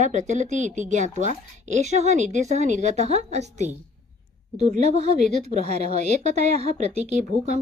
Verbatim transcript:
प्रचलति इति ज्ञात्वा एषः निर्देशः निर्गतः अस्ति। दुर्लभः विद्युत् प्रहारः एकतायाः प्रतीके भूकम्प